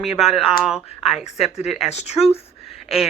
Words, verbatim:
me about it all. I accepted it as truth, and